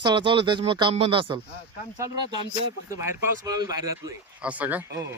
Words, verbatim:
चालू आहे त्याच्यामुळे काम बंद असेल. काम चालू राहतं आमचं, फक्त बाहेर पाऊस आम्ही बाहेर जात नाही. असं का? हो.